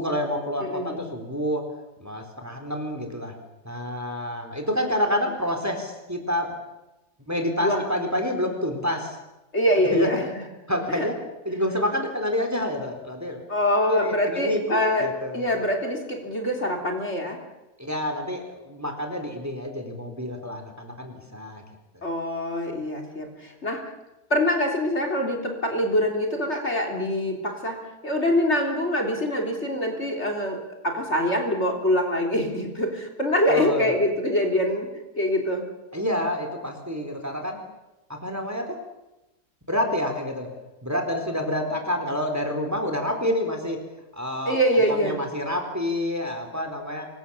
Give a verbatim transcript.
Kalau yang mau keluar kota tuh subuh, ma setengah enam gitulah. Nah, itu kan kadang-kadang proses kita meditasi Belum. pagi-pagi belum tuntas, Iya iya gitu ya. iya. Makanya, "Ih, nggak usah makan deh, tadi aja," gitu. Nanti Oh, tuh berarti, ikut-ikut eee, gitu. iya berarti di-skip juga sarapannya ya? Iya, nanti makannya di ini aja, di mobil kalau anak-anak kan bisa, gitu. Oh, iya siap. Nah, pernah nggak sih misalnya kalau di tempat liburan gitu Kakak kayak dipaksa, "Ya udah nih nanggung, habisin habisin nanti, eee, apa, sayang dibawa pulang lagi," gitu. Pernah nggak ya kayak Betul. gitu, kejadian kayak gitu? Iya, itu pasti gitu, karena kan, apa namanya tuh, berat ya kayak gitu. Berat dan sudah berantakan, kalau dari rumah udah rapi nih masih, eee, Iya iya meja-meja iya. masih rapi, apa namanya